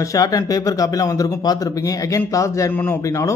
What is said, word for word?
Short and paper காப்பிலாம் வந்திருக்கும் பார்த்துருப்பீங்க. Again class join பண்ணணும் அப்படின்னாலும்